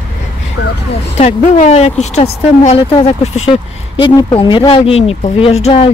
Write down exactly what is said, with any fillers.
Tak, była jakiś czas temu, ale teraz jakoś to się jedni poumierali, inni powyjeżdżali.